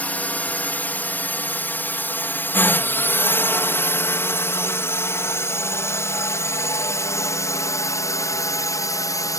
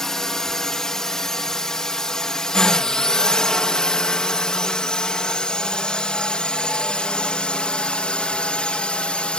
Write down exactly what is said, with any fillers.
(no speech)